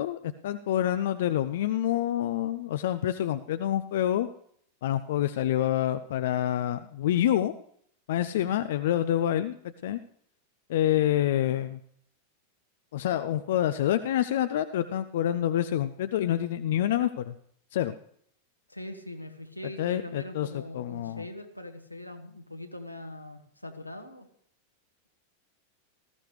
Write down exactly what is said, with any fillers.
están cobrándote lo mismo, o sea, un precio completo en un juego, para un juego que salió pa- para Wii U, más encima, el Breath of the Wild, ¿cachai? Eh, o sea, un juego de hace dos generaciones atrás, te lo están cobrando precio completo y no tiene ni una mejora, cero, Sí, sí, me fijé que ¿cachai? cambiaron Entonces, los, los como, shaders para que se viera un un poquito más saturado.